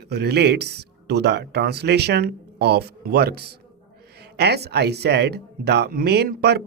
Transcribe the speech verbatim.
relates to the translation of works. As I said, the main purpose